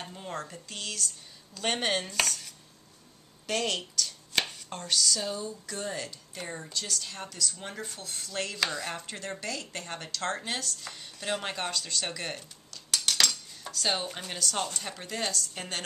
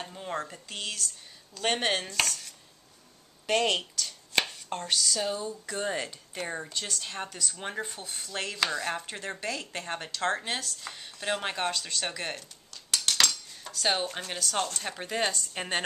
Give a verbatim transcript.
more, but these lemons baked are so good. They're just have this wonderful flavor after they're baked. They have a tartness, but oh my gosh, they're so good. So I'm going to salt and pepper this, and then